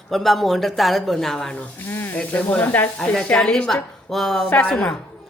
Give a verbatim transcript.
પણ બા મોહનદાળ તાર જ બનાવવાનો એટલે ચાંદી સાસુમાં